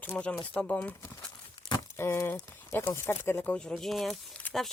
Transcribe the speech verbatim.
czy możemy z Tobą yy, jakąś kartkę dla kogoś w rodzinie. Zawsze